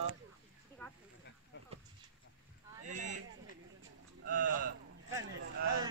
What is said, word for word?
一、二、三、